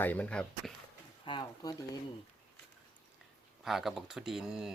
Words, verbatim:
ไข่มันครับข้าวทั่วดินผ่ากับบักทั่วดิน